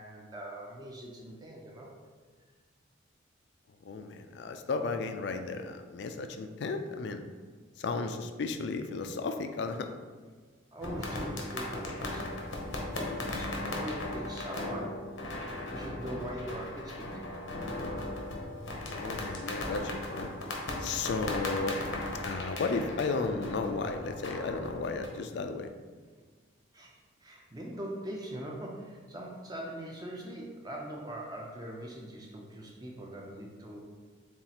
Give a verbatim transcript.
Oh man, uh, stop again right there. Uh, message intent? I mean, sounds especially philosophical. Gotcha. So, uh, what if I don't know why? Let's say I don't know why, uh, just that way. Then don't teach, you know. Some suddenly, seriously, random or unfair messages confuse people that lead to